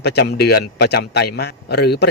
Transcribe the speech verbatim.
ประจำเดือนประจำไตรมาสหรือ